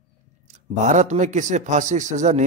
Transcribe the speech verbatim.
भारत में किसे फांसी की सजा नहीं